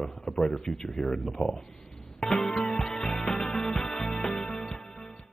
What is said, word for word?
a brighter future here in Nepal.